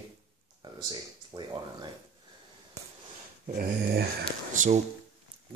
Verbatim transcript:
as I say, late on at night. Uh, so